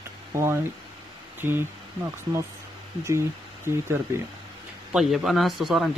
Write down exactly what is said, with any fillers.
واي جي ناقص نص جي جي تربيع. طيب أنا هسه صار عندي